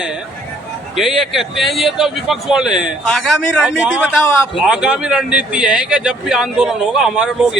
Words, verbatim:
यही ये कहते हैं, ये तो विपक्ष वाले हैं। आगामी रणनीति बताओ आप। आगामी रणनीति है कि जब भी आंदोलन होगा हमारे लोग